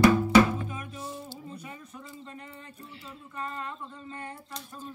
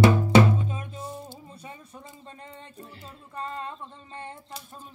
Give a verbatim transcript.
तोड़ दो मुसल सुरंग बने, तोड़ दो का बगल में